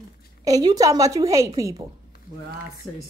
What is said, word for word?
And you talking about you hate people. Well, I say